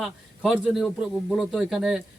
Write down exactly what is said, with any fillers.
খাওয়ার জন্য মূলত এখানে